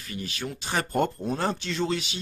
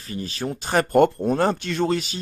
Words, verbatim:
Finition très propre. On a un petit jour ici